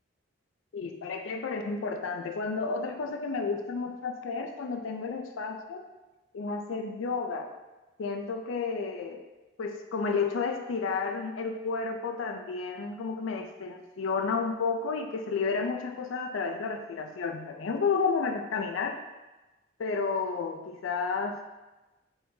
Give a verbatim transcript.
Sí, ¿para qué? Pero es importante. Cuando, otra cosa que me gusta mucho hacer cuando tengo el espacio es hacer yoga. Siento que, pues, como el hecho de estirar el cuerpo también como que me distensiona un poco y que se liberan muchas cosas a través de la respiración. También un poco como me- caminar, pero quizás